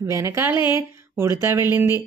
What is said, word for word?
వెనకాలే ఉడతా వెళ్ళింది.